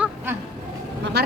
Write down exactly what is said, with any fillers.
Ah,